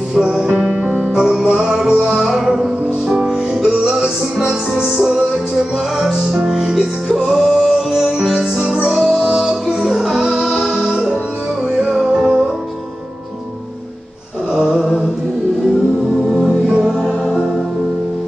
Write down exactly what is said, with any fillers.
Fly on a marble arch, but love is some nuts and selector march. It's cold and it's a broken hallelujah, hallelujah.